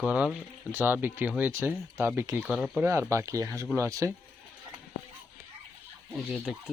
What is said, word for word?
করার যা বিক্রি হয়েছে তা বিক্রি করার পরে আর বাকি হাঁসগুলো আছে এই যে দেখতে